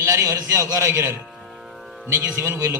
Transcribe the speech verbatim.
எல்லாரையும் வரிசையா உட்கார வைக்கிறாரு. இன்னைக்கு சிவன் கோயில்ல